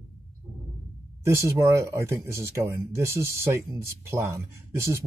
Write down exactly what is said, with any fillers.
This is where I, I think this is going. This is Satan's plan. This is